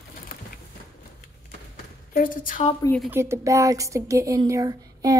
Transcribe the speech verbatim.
There's the top where you could get the bags to get in there. And